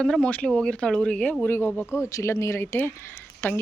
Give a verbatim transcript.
ಅಂದ್ರೆ ಮೋಸ್ಟ್ಲಿ ಹೋಗಿರ್ತಾಳೆ ಊರಿಗೆ ಊರಿಗೆ ಹೋಗ್ಬೇಕು. ಚಿಲ್ಲದ ನೀರು ಐತೆ ತಂಗಿ